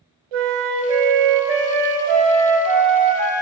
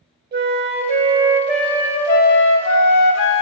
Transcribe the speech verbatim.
(no speech)